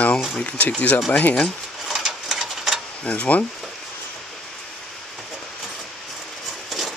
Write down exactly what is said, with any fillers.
Now we can take these out by hand. There's one.